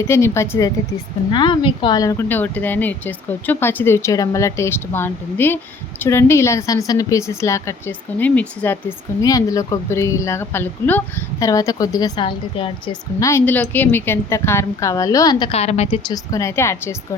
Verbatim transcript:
అయితే నేను పచ్చిది అయితే తీసుకున్నా, మీకు కావాలనుకుంటే ఒట్టిదైనా యూజ్ చేసుకోవచ్చు. పచ్చిది యూజ్ చేయడం వల్ల టేస్ట్ బాగుంటుంది. చూడండి, ఇలా సన్న సన్న పీసెస్ లాగా కట్ చేసుకొని మిక్సీ జార్ తీసుకుని అందులో కొబ్బరి ఇలాగా పలుకులు, తర్వాత కొద్దిగా సాల్ట్ యాడ్ చేసుకున్నా. ఇందులోకి మీకు ఎంత కారం కావాలో అంత కారం అయితే చూసుకొని అయితే యాడ్ చేసుకోండి.